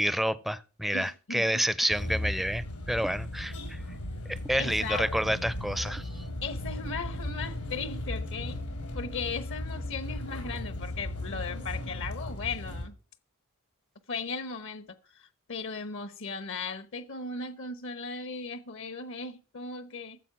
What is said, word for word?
y ropa. Mira, qué decepción que me llevé. Pero bueno, es lindo recordar estas cosas. Eso es más, más triste, ¿ok? Porque esa emoción es más grande. Porque lo del Parque Lago, bueno, fue en el momento. Pero emocionarte con una consola de videojuegos es como que